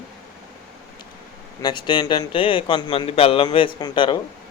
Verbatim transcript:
Next ఏంటంటే కొంతమంది బెల్లం వేసుకుంటారు.